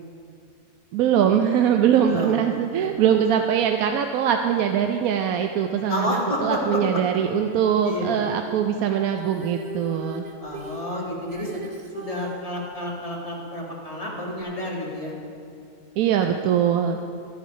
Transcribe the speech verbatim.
Belum belum pernah, Belum. belum kesampaian karena telat menyadarinya, itu kesalahan aku telat Oh. menyadari untuk, Iya eee, iya. aku bisa menabung itu. Oh gitu, jadi sed sudah kalap kalap kalap kalap berapa kalap baru nyadar gitu ya? Iya betul.